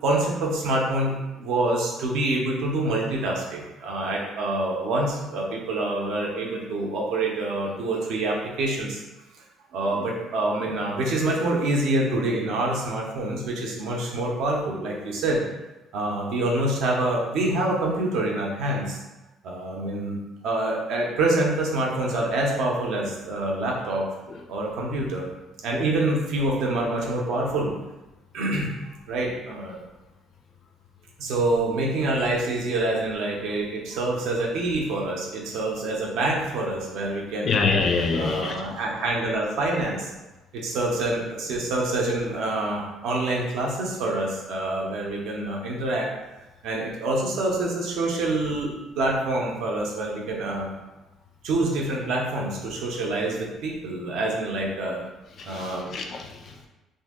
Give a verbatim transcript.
concept of smartphone was to be able to do multitasking. Uh, and uh, once uh, people are, were able to operate uh, two or three applications, uh, but um, in, uh, which is much more easier today in our smartphones, which is much more powerful. Like you said, uh, we almost have a we have a computer in our hands. Uh, I mean, uh, at present, the smartphones are as powerful as a laptop or a computer, and even few of them are much more powerful, right? Uh, so making our lives easier, as in like it, it serves as a T V for us. It serves as a bank for us, where we can Yeah, yeah, yeah, yeah, yeah. uh, ha- handle our finance. It serves as it serves as an uh, online classes for us, uh, where we can uh, interact, and it also serves as a social platform for us, where we can uh, choose different platforms to socialize with people, as in like uh, uh,